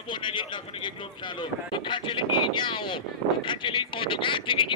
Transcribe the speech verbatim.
Buona la con che glossalo. Cancelli Ignao, Cancelli Portugal che